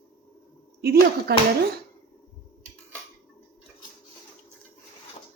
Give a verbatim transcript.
ఇది ఒక కలరు.